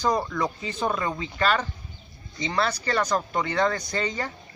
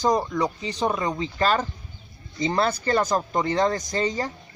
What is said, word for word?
Lo quiso reubicar y más que las autoridades ella